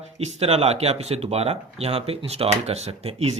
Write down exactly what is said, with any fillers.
इस तरह लाके आप इसे दोबारा यहाँ पे इंस्टॉल कर सकते हैं इजी।